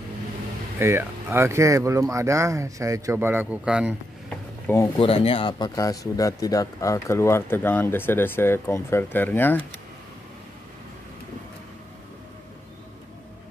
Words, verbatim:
Iya, oke, okay, belum ada. Saya coba lakukan pengukurannya apakah sudah tidak uh, keluar tegangan D C D C konverternya.